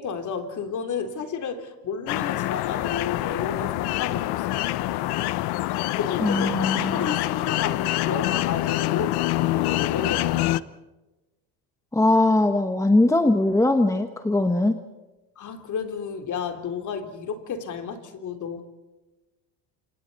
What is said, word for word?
맞아. 그거는 사실은 모르고 지나가는 내용은 상관이 없어요. 그리고 아, 나 완전 몰랐네, 그거는. 아, 그래도 야, 너가 이렇게 잘 맞추고 너